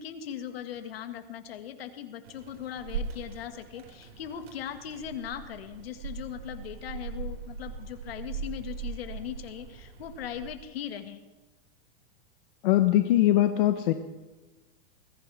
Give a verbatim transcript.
किन चीज़ों का जो है ध्यान रखना चाहिए ताकि बच्चों को थोड़ा अवेयर किया जा सके कि वो क्या चीज़ें ना करें, जिससे जो मतलब डेटा है वो मतलब जो प्राइवेसी में जो चीज़ें रहनी चाहिए वो प्राइवेट ही रहें। अब देखिए ये बात तो आप सही